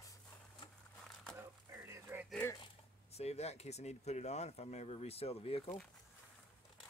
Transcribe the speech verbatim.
So there it is right there. Save that in case I need to put it on if I'm ever resell the vehicle.